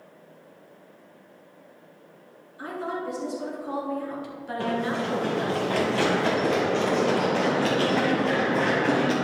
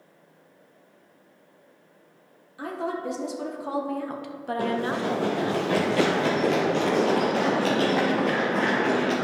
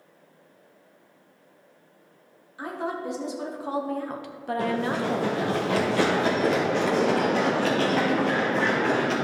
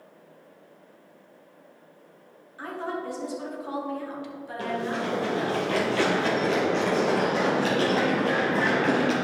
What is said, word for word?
I thought business would have called me out, but I am not.